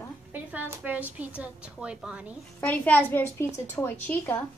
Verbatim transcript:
Freddy Fazbear's Pizza Toy Bonnie. Freddy Fazbear's Pizza Toy Chica.